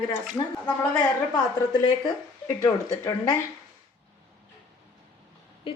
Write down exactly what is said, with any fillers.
ഗ്രാസിന് നമ്മൾ വേറൊരു പാത്രത്തിലേക്ക് ഇട്ട് കൊടുത്തിട്ടുണ്ട്. ഈ